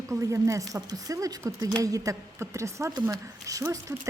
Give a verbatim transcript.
Коли я несла посилочку, то я її так потрясла, думаю, щось тут